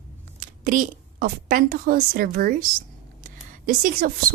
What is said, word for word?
Three of Pentacles reversed. The Six of